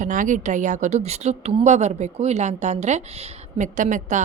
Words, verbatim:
ಚೆನ್ನಾಗಿ ಡ್ರೈ ಆಗೋದು. ಬಿಸಿಲು ತುಂಬ ಬರಬೇಕು, ಇಲ್ಲ ಅಂತ ಅಂದರೆ ಮೆತ್ತ ಮೆತ್ತ